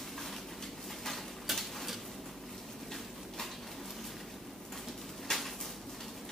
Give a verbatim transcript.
(no speech)